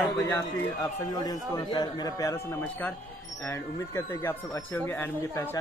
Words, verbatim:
भैया आपकी आप सभी ऑडियंस को मेरा प्यारा सा नमस्कार एंड उम्मीद करते हैं कि आप सब अच्छे होंगे एंड मुझे पहचान